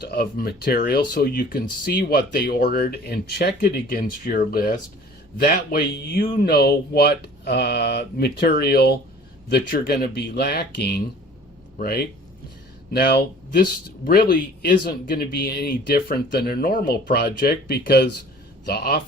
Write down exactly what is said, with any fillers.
of material so you can see what they ordered and check it against your list. That way you know what uh, material that you're going to be lacking, right? Now, this really isn't going to be any different than a normal project because the office